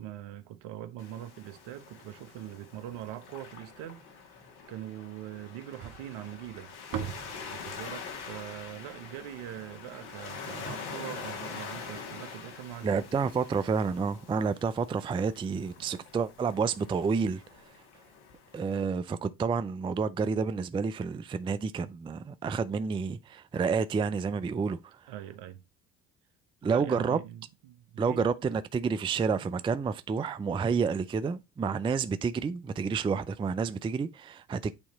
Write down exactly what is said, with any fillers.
ما كنت أوقات باتمرّن في الاستاد، كنت باشوف اللي بيتمرّنوا ألعاب قوى في الاستاد، كانوا بيجروا حافيين على النجيلة، واخد بالك؟ فلأ الجري لأ ك كألعاب قوى أو تبقى رقم عالي. لعبتها فترة فعلا، اه انا لعبتها فترة في حياتي، بس كنت بلعب وثب طويل. آه، فكنت طبعا موضوع الجري ده بالنسبة لي في ال... في النادي كان آه، اخد مني رقات يعني زي ما بيقولوا. أيوه، أيوه. لأ لو يعني جربت لو دي جربت انك تجري في الشارع في مكان مفتوح مهيأ لكده، مع ناس بتجري، ما تجريش لوحدك، مع ناس بتجري،